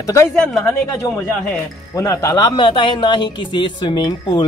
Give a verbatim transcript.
तो गाइस यार नहाने का जो मजा है वो ना तालाब में आता है ना ही किसी स्विमिंग पूल।